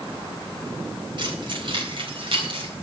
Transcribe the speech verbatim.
(no speech)